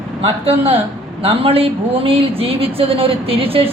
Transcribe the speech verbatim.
മറ്റൊന്ന്, നമ്മൾ ഈ ഭൂമിയിൽ ജീവിച്ചതിനൊരു തിരിശേഷി